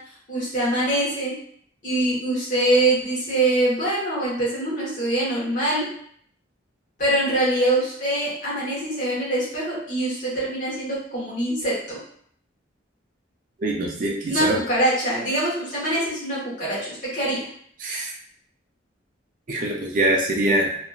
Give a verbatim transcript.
usted amanece y usted dice, bueno, empecemos nuestro día normal, pero en realidad usted amanece y se ve en el espejo y usted termina siendo como un insecto, Y no sé, una quizá, cucaracha. Digamos que usted amanece y es una cucaracha, ¿usted qué haría? híjole, pues ya sería